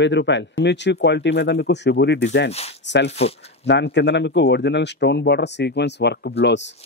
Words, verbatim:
ఐదు రూపాయలు. మిర్చి క్వాలిటీ మీద మీకు షిబూరి డిజైన్ సెల్ఫ్, దాని కింద మీకు original stone border sequence work blouse.